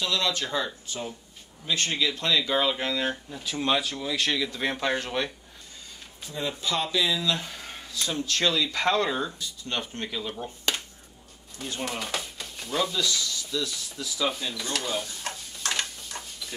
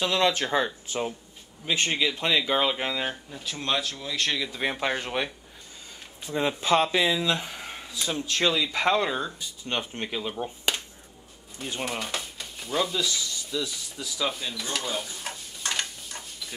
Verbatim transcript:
something about your heart. So make sure you get plenty of garlic on there, not too much. Make sure you get the vampires away. We're gonna pop in some chili powder, just enough to make it liberal. You just want to rub this this this stuff in real well.